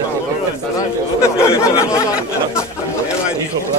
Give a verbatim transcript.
Hijo,